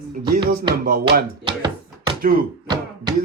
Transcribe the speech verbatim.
Jesus number one. Yes. Two. No. Jesus